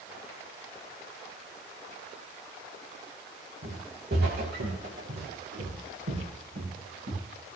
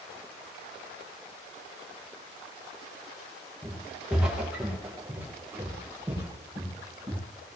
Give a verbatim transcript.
(no speech)